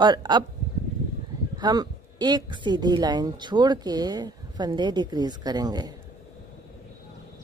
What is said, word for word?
और अब हम एक सीधी लाइन छोड़ के फंदे डिक्रीज करेंगे।